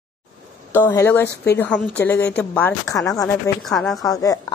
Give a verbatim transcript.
तो hello guys, फिर हम चले गए थे बाहर खाना खाने। फिर खाना खा के